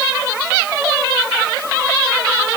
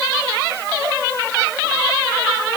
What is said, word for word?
(no speech)